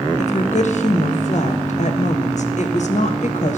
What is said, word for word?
If your good humor flagged at moments, it was not because